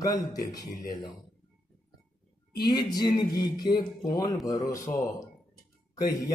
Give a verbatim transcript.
कल देखी ले लो। ये जिंदगी के कौन भरोसा कहिया